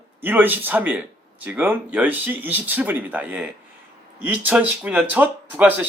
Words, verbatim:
일월 이십삼일 지금 열 시 이십칠 분입니다. 예. 이천십구 년 첫 부가세